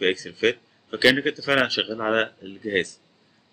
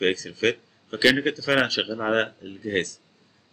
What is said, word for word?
باكس اللي فات، فكأنك انت فعلا شغال على الجهاز.